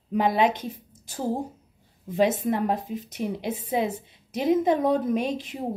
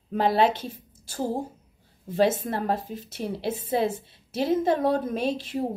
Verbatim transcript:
Malachi two, verse number fifteen. It says, didn't the Lord make you